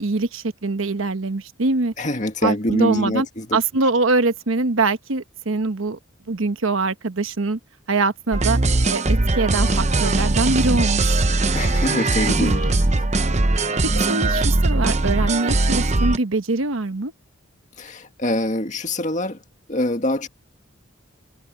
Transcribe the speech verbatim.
iyilik şeklinde ilerlemiş, değil mi? Evet, yani Farkında birbirimizin olmadan. hayatımızda Aslında o öğretmenin belki senin bu bugünkü o arkadaşının hayatına da, eee, etki eden faktörlerden biri olmuş. Evet, öyle diyebilirim. Peki senin şu sıralar öğrenmeye çalıştığın bir beceri var mı? Eee, şu sıralar, eee, daha çok